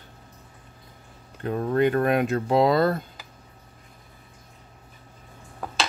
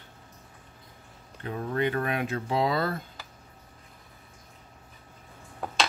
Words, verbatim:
Go right around your bar.